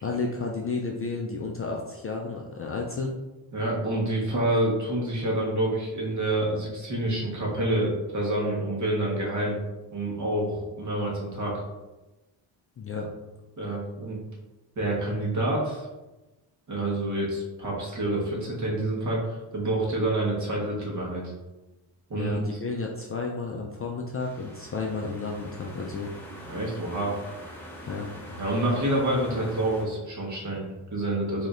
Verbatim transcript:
alle Kardinäle wählen, die unter achtzig Jahre äh, alt sind. Ja, und die ver tun sich ja dann, glaube ich, in der Sixtinischen Kapelle versammeln und wählen dann geheim. Und auch mehrmals am Tag. Ja, Ja, und der Kandidat, also jetzt Papst Leo der vierzehnte. in diesem Fall, der braucht ja dann eine Zweidrittelmehrheit. ja, Und die wählen ja zweimal am Vormittag und zweimal am Nachmittag. Also, echt, oha. ja. Ja, und nach jeder Wahl wird halt Saures schon schnell gesendet. Also